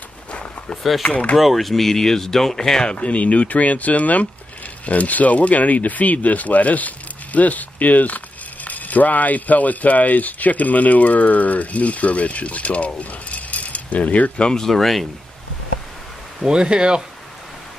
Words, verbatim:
Professional growers' medias don't have any nutrients in them, and so we're going to need to feed this lettuce. This is dry pelletized chicken manure, Nutrimich it's called. And here comes the rain. Well,